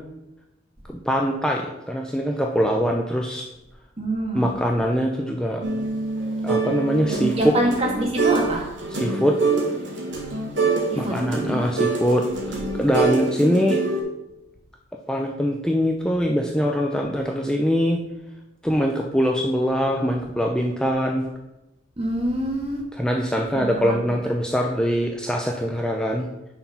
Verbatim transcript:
ke pantai, karena sini kan kepulauan, terus hmm. makanannya itu juga apa namanya seafood. Yang paling khas di situ apa? Seafood, makanan uh, seafood. Dan sini paling penting itu biasanya orang datang ke sini itu main ke pulau sebelah, main ke Pulau Bintan. Hmm. Karena di sana ada kolam renang terbesar di Asia Tenggara kan.